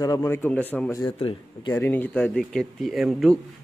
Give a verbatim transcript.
Assalamualaikum dan selamat sejahtera. Okey, hari ni kita ada K T M Duke